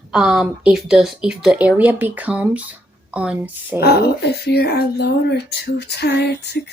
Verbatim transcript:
Um, if the if the area becomes unsafe. Oh, if you're alone or too tired to